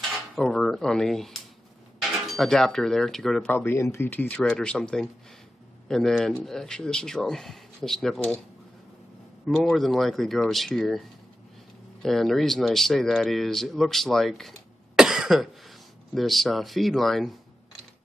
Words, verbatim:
over on the adapter there to go to probably N P T thread or something. And then, actually this is wrong. This nipple more than likely goes here. And the reason I say that is it looks like this uh, feed line